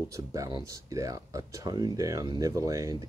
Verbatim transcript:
to balance it out. A toned down Neverland